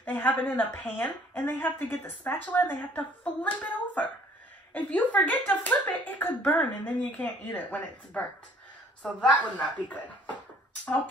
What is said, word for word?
They have it in a pan and they have to get the spatula and they have to flip it over. If you forget to flip it, it could burn and then you can't eat it when it's burnt. So that would not be good. Okay.